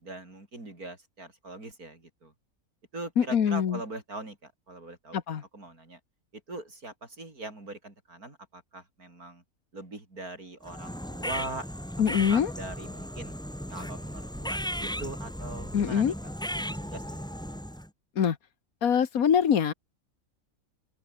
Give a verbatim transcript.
dan mungkin juga secara psikologis ya gitu. Itu kira-kira Mhm. kalau boleh tahu nih Kak, kalau boleh tahu Apa? aku mau nanya, itu siapa sih yang memberikan tekanan? Apakah memang lebih dari orang tua, apakah Mhm. dari mungkin calon mertuanya gitu atau gimana nih Mhm. Kak? Bisa dijelasin nggak? Nah, eee, sebenarnya